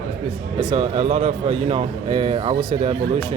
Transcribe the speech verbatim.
So a lot of uh, you know, uh, I would say the evolution